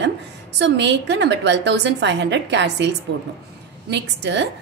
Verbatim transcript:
So make நம்ம twelve thousand five hundred cash sales போடணும். Next